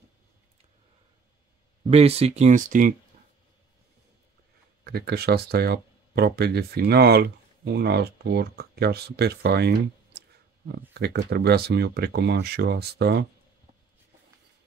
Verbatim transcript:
Basic Instinct. Cred că și asta e aproape de final. Un artwork chiar super fain. Cred că trebuia să mi-o precomand și eu asta.